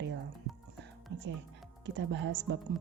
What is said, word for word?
April. Oke, kita bahas bab